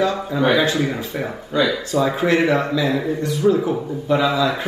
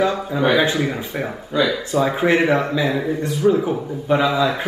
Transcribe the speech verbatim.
and I'm right. like, actually going to fail. Right. So I created a, man, it, this is really cool, but I, I